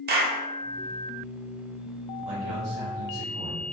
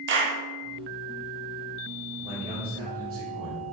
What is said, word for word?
Like how this happens in Sequoia.